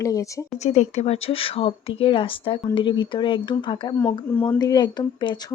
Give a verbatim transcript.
লেগেছে। যে দেখতে পাচ্ছ সব দিকে রাস্তা, মন্দিরের ভিতরে একদম ফাঁকা, মন্দিরের একদম পেছন